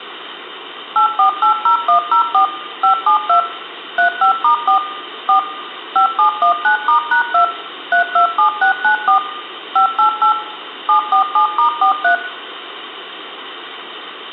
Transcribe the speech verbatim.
(no speech)